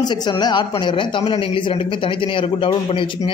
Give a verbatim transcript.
செக்ஷனில் ஆட் பண்ணிடுறேன். Tamil and English ரெண்டுக்குமே தனித்தனியாக இருக்கும். டவுன்லோட் பண்ணி வச்சுக்கோங்க.